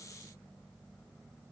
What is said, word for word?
(no speech)